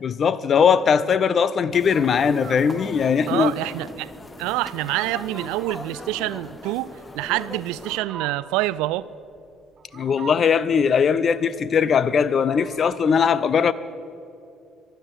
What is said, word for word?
بالضبط، ده هو بتاع السايبر ده أصلًا كبر معانا فاهمني؟ يعني إحنا آه، إحنا أ آه، إحنا معانا يا ابني من أول بلايستيشن two لحد بلايستيشن five أهو. والله يا ابني الأيام ديّة نفسي ترجع بجد، وأنا نفسي أصلًا ألعب أجرّب